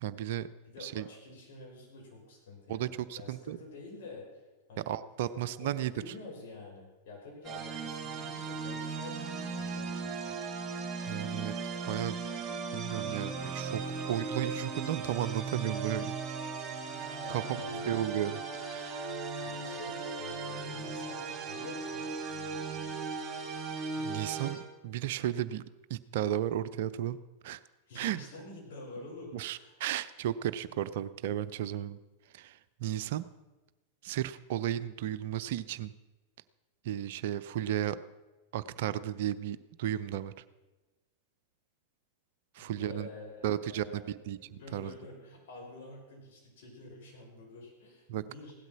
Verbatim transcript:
Ya bir de Bir de şey açık ilişki mevzusu da çok o da sıkıntıydı. çok Ya sıkıntı. sıkıntı değil de Ya hani atlatmasından onu iyidir. bilmiyoruz yani. Ya tabii ki atlatmasından iyidir de zor bir şey. Yani evet bayağı bilmiyorum ya. Şok, o olayın şokundan tam anlatamıyorum böyle. Kafam şey oluyor. Nisan'ın e, Nisan biliyor musun onu? Nisan bir de şöyle bir iddia da var ortaya atılan. İki tane iddia var oğlum. Çok karışık ortalık ya ben çözemedim. Nisan sırf olayın duyulması için e, şeye Fulya'ya aktardı diye bir duyum da var. Fulya'nın dağıtacağını bildiği için tarzı. Algılamakta güçlük çekiyorum şu anda dur. Bak Bir.